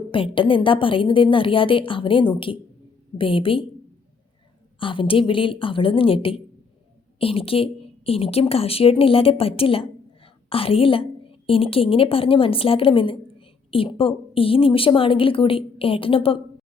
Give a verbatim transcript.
പെട്ടെന്ന് എന്താ പറയുന്നതെന്നറിയാതെ അവനെ നോക്കി. ബേബി. അവൻ്റെ വിളിയിൽ അവളൊന്ന് ഞെട്ടി. എനിക്ക് എനിക്കും കാശിയേട്ടനില്ലാതെ പറ്റില്ല. അറിയില്ല എനിക്കെങ്ങനെ പറഞ്ഞ് മനസ്സിലാക്കണമെന്ന്. ഇപ്പോൾ ഈ നിമിഷമാണെങ്കിൽ കൂടി ഏട്ടനൊപ്പം